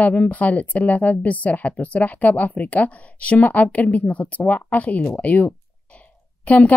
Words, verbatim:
رابن بخالد صلاتات بالسرحتو سرح كاب أفريقيا شما أب قدميت نخصواع أخيلو أيو كم